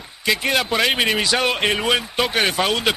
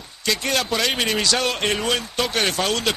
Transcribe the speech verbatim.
que queda por ahí minimizado el buen toque de Faúndez.